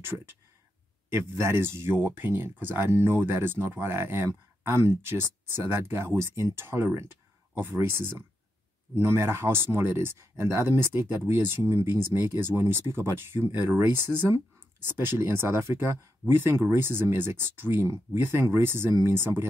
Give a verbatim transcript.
hatred, if that is your opinion, because I know that is not what I am. I'm just so that guy who is intolerant of racism, no matter how small it is. And the other mistake that we as human beings make is when we speak about hum uh, racism, especially in South Africa, we think racism is extreme. We think racism means somebody